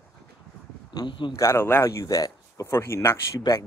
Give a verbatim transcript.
Mm-hmm. God allow you that before he knocks you back